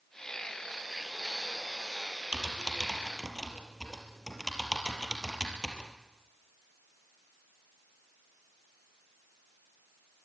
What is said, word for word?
(no speech)